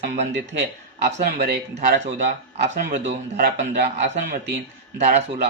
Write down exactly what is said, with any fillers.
संबंधित है? Option number एक धारा चौदह, ऑप्शन नंबर दो धारा पंद्रह, ऑप्शन नंबर तीन धारा सोलह।